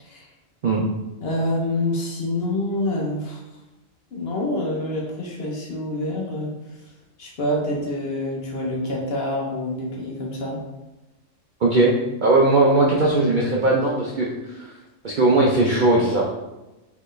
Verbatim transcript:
Mmh. Hem, sinon, heu, non, heu, après je suis assez ouvert, heu, je sais pas, peut-être, heu, tu vois, le Qatar ou des pays comme ça. Ok. Ah ouais, moi, moi, Qatar, je ne les mettrais pas dedans parce que, parce qu'au moins il fait chaud, tout ça.